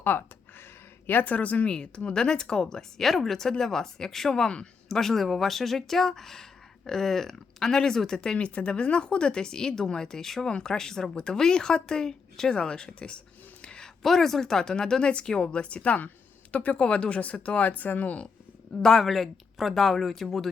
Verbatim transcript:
ад. Я це розумію. Тому Донецька область. Я роблю це для вас. Якщо вам важливо ваше життя, е, аналізуйте те місце, де ви знаходитесь, і думайте, що вам краще зробити. Виїхати чи залишитись. По результату на Донецькій області там тупікова дуже ситуація, ну, давлять, продавлюють і будуть